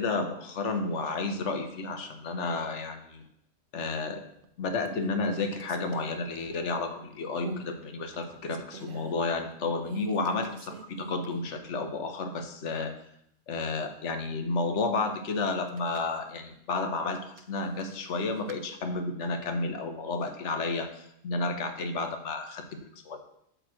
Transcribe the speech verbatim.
كده مؤخرًا وعايز رأي فيها عشان أنا يعني آآ بدأت إن أنا أذاكر حاجة معيّنة اللي هي ليها علاقة بالAI وكده بما إنّي باشتغل في الgraphics والموضوع يعني اتطوّر منّي، وعملت بصراحة فيه تقدُّم بشكل أو بآخر، بس آآ يعني الموضوع بعد كده لمّا يعني بعد ما عملته حسّيت إن أنا أنجزت شوية، ما بقيتش حابب إن أنا أكمّل أو الموضوع بقى تقيل عليّا إن أنا أرجع تاني بعد ما أخدت break صغيّر.